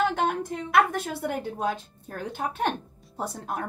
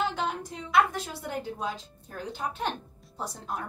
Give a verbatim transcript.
I've gone to, out of the shows that I did watch, here are the top ten, plus an honorable